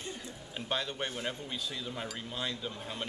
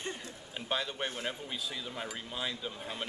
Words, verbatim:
And by the way, whenever we see them, I remind them how many